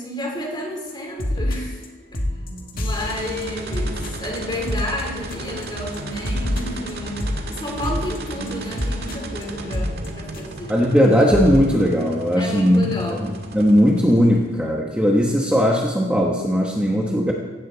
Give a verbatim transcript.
Já fui até no centro, mas a Liberdade aqui é legal também. São Paulo tem tudo, né? Tem muita coisa pra, pra fazer. A Liberdade é muito legal, eu acho. É muito legal. É muito único, cara. Aquilo ali você só acha em São Paulo, você não acha em nenhum outro lugar.